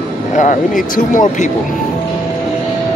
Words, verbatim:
All right, we need two more people.